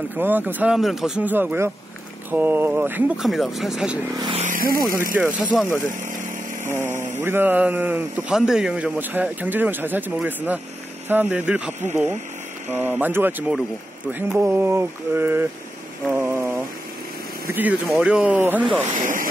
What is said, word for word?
그만큼 사람들은 더 순수하고요, 더 행복합니다. 사, 사실 행복을 더 느껴요, 사소한 것을. 어, 우리나라는 또 반대의 경우죠. 뭐 잘, 경제적으로 잘 살지 모르겠으나 사람들이 늘 바쁘고 어, 만족할지 모르고 또 행복을 어, 느끼기도 좀 어려워하는 것 같고